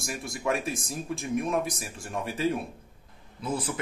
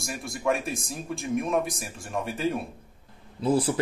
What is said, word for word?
novecentos e quarenta e cinco de mil novecentos e noventa e um. No